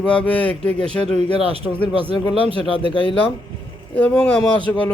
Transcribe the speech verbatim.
কীভাবে একটি গ্যাসের রুগীকে রাষ্ট্রপতির বাছাই করলাম সেটা দেখাইলাম এবং আমার সকল